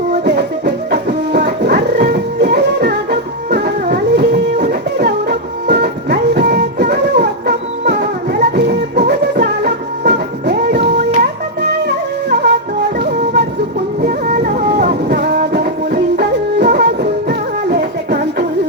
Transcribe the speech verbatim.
(no speech)